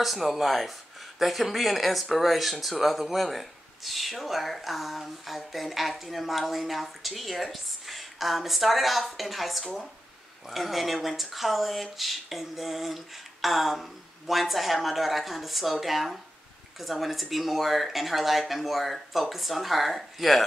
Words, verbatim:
personal life that can be an inspiration to other women? Sure. Um, I've been acting and modeling now for two years. Um, it started off in high school, wow. and then it went to college, and then um, once I had my daughter, I kind of slowed down because I wanted to be more in her life and more focused on her. Yeah.